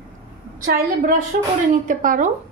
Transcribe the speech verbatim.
চাইলে ব্রাশও করে নিতে পারো।